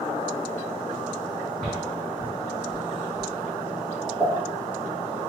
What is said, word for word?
(no speech)